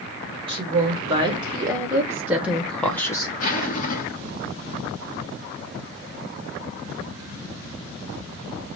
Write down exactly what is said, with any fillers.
She won't bite, he added, stepping cautiously.